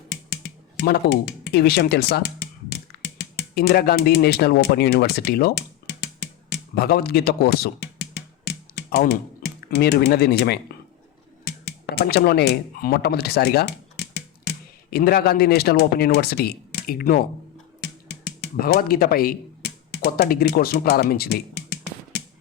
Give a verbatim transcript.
మనకు ఈ విషయం తెలుసా? ఇందిరాగాంధీ నేషనల్ ఓపెన్ యూనివర్సిటీలో భగవద్గీత కోర్సు, అవును మీరు విన్నది నిజమే, ప్రపంచంలోనే మొట్టమొదటిసారిగా Indira Gandhi national open university IGNOU భగవద్గీతపై కొత్త డిగ్రీ కోర్సును ప్రారంభించింది.